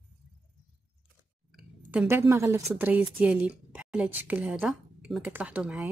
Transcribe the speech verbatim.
من بعد ما غلفت الدريس ديالي بحال هذا الشكل هذا كما كتلاحظوا معايا،